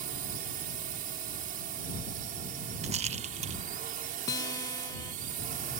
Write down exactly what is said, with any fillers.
(no speech)